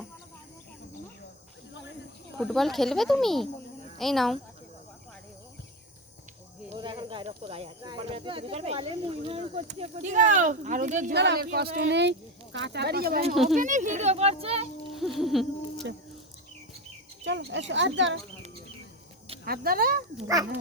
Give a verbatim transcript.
Football খেলবে তুমি? এই নাও। আর ওদের জলের কষ্ট নেই, কাঁচা ভিডিও করছে। চলো হাত ধরো, হাত ধরো।